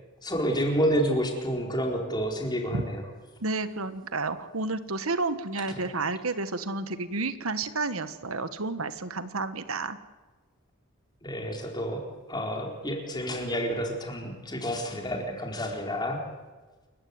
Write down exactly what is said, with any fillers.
서로 이제 응원해주고 싶은 그런 것도 생기고 하네요. 네, 그러니까요. 오늘 또 새로운 분야에 대해서 알게 돼서 저는 되게 유익한 시간이었어요. 좋은 말씀 감사합니다. 네, 저도 어, 예, 재밌는 이야기 들어서 참 즐거웠습니다. 네, 감사합니다.